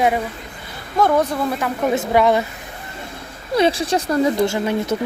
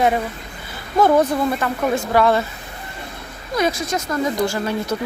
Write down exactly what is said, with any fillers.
дерево. Морозиво ми там колись брали. Ну, якщо чесно, не дуже мені тут